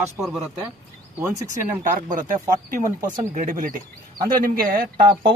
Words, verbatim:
Horse power ಬರುತ್ತೆ, one sixty N M torque ಬರುತ್ತೆ, forty one percent ಗ್ರೇಡಿಬಿಲಿಟಿ. ಅಂದ್ರೆ ನಿಮಗೆ